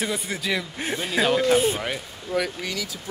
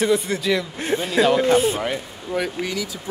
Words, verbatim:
to go to the gym. We're gonna need our cap, right? Right, we need to